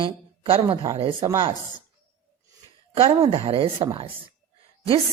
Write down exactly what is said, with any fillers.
कर्मधारय समास। कर्मधारय समास जिस